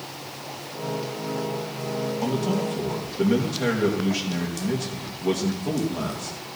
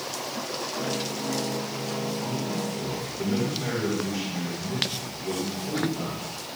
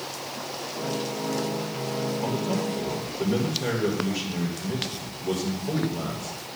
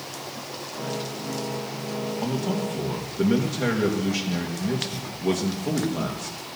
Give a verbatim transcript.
On the top floor, the Military Revolutionary Committee was in full class.